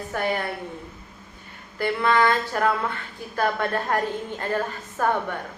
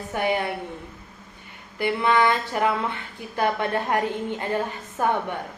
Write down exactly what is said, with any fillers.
sayangi. Tema ceramah kita pada hari ini adalah sabar.